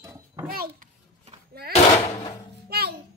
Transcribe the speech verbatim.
Này. Đó. Này.